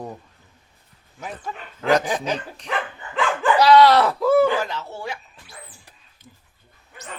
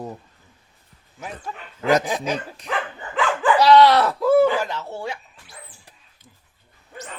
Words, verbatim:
rat snake. Ah, wala ako ya.